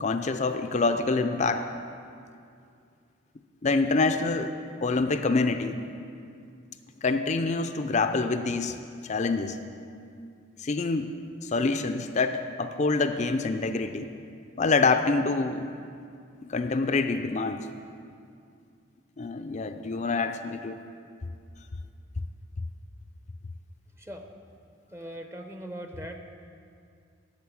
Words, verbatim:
conscious of ecological impact. The international Olympic community continues to grapple with these challenges, seeking solutions that uphold the game's integrity while adapting to contemporary demands. Uh, yeah, do you want to add something to it? Sure. Uh, talking about that,